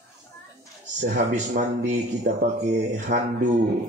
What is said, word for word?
Sehabis mandi kita pakai handuk